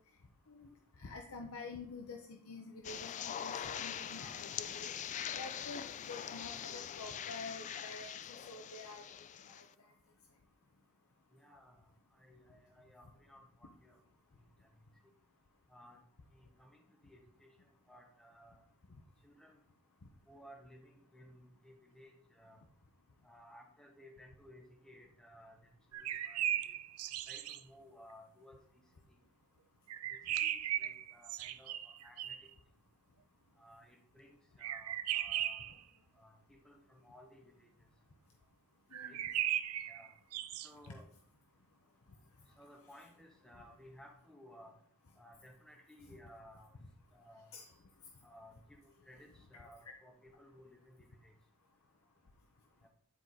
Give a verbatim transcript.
as comparing to the cities, villages offers clean and vegetable, but uh, they cannot give proper balance, so they are getting affected this way. Yeah, I, I, I agree on what you have been telling. See, uh, in coming to the education part, uh, children who are living in a village, uh, uh, after they tend to educate uh, themselves, uh, they try to move uh, towards the city. The city is like a kind of a magnetic thing. Uh, it brings uh, uh, uh, people from all the villages, right? Yes. Yeah. So So the point is, uh, we have to uh, uh, definitely uh, uh, uh, give credits uh, for people who live in the village. Yeah.